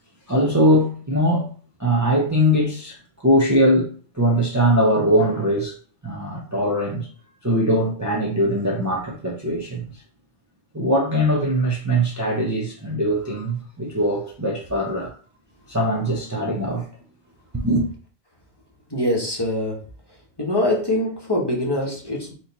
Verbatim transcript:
Also, you know, uh, I think it's crucial to understand our own risk uh, tolerance so we don't panic during that market fluctuations. What kind of investment strategies do you think which works best for uh, someone just starting out? Yes, uh, you know, I think for beginners, it's